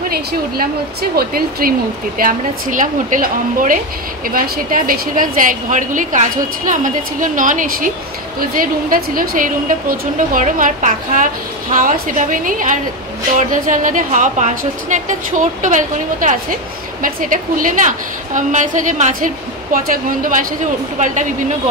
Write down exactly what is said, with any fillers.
এখন এসে উঠলাম হচ্ছে হোটেল ত্রিমূর্তিতে। আমরা ছিলাম হোটেল অম্বরে। এবার সেটা বেশিরভাগ জায়গা ঘরগুলি কাজ হচ্ছিল, আমাদের ছিল নন এসি। তো যে রুমটা ছিল সেই রুমটা প্রচণ্ড গরম, আর পাখা হাওয়া সেভাবে নেই, আর দরজা জানলা দিয়ে হাওয়া পাস হচ্ছে না। একটা ছোট্ট ব্যালকনির মতো আছে, বাট সেটা খুললে না মাঝে সাঝে মাছের পচা গন্ধ, মাঝে সাঝে উল্টোপাল্টা বিভিন্ন